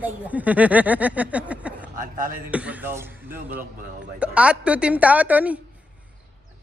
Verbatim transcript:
At tali din po daw, doon bulok-bulok. At two team tao, Tony.